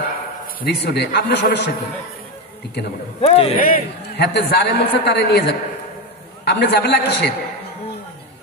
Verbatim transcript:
রিসোর্টে, আপনার সমস্যা কি? ঠিক কিনা বলেন? হাতে যারে মন চায় তারে নিয়ে যান, আপনি যাবেন না কিসের?